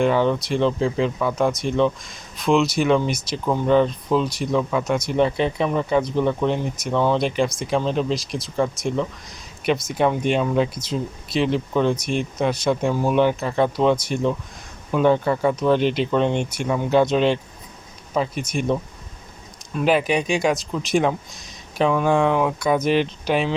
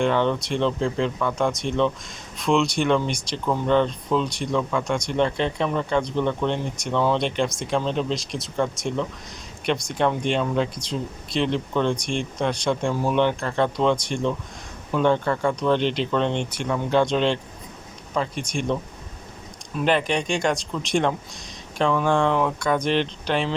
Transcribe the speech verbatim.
আরও ছিল পেঁপের পাতা ছিল, ফুল ছিল, মিষ্টি কুমড়ার ফুল ছিল, পাতা ছিল। একে একে আমরা কাজগুলো করে নিচ্ছিলাম। আমাদের ক্যাপসিকামেরও বেশ কিছু কাজ ছিল। ক্যাপসিকাম দিয়ে আমরা কিছু কিউলিপ করেছি, তার সাথে মূলার কাকাতুয়া ছিল, মূলার কাকাতুয়া রেডি করে নিচ্ছিলাম। গাজরের পাখি ছিল। আমরা একে একে কাজ করছিলাম, কেননা কাজের টাইমে